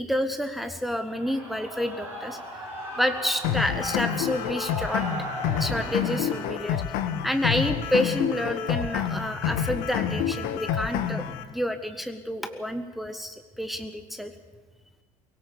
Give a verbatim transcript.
It also has uh, many qualified doctors, but sta- staffs would be short, shortages would be there, and high patient load can uh, affect the attention. They can't uh, give attention to one pers- patient itself.